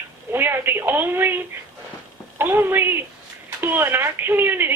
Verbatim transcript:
We are the only, only school in our community